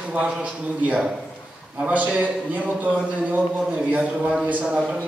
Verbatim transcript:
vášho štúdia. Na vaše nemotorné, neodborné vyjadrovanie sa na prvý